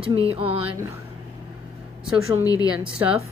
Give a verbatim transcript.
to me on social media and stuff.